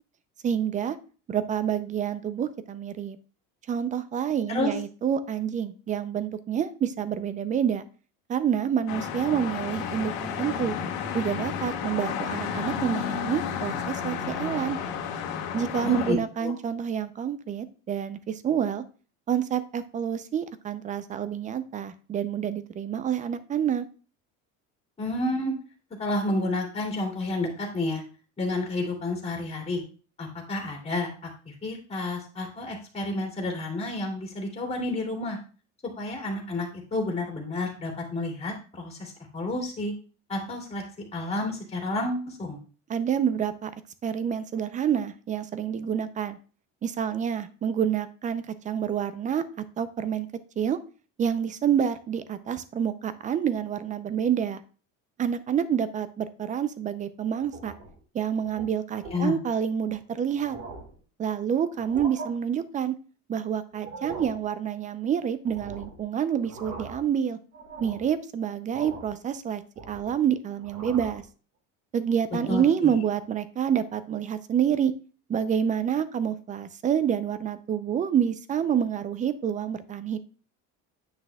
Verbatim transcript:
sehingga beberapa bagian tubuh kita mirip. Contoh lain Terus, yaitu anjing yang bentuknya bisa berbeda-beda karena manusia memilih induk tertentu juga dapat membantu anak-anak memahami proses seleksi alam. Jika oh menggunakan gitu. contoh yang konkret dan visual, konsep evolusi akan terasa lebih nyata dan mudah diterima oleh anak-anak. Hmm, setelah menggunakan contoh yang dekat nih ya, dengan kehidupan sehari-hari, apakah ada aktivitas atau eksperimen sederhana yang bisa dicoba nih di rumah, supaya anak-anak itu benar-benar dapat melihat proses evolusi atau seleksi alam secara langsung? Ada beberapa eksperimen sederhana yang sering digunakan. Misalnya, menggunakan kacang berwarna atau permen kecil yang disebar di atas permukaan dengan warna berbeda. Anak-anak dapat berperan sebagai pemangsa yang mengambil kacang Ya, paling mudah terlihat. Lalu kamu bisa menunjukkan bahwa kacang yang warnanya mirip dengan lingkungan lebih sulit diambil. Mirip sebagai proses seleksi alam di alam yang bebas. Kegiatan betul ini sih. membuat mereka dapat melihat sendiri bagaimana kamuflase dan warna tubuh bisa memengaruhi peluang bertahan hidup.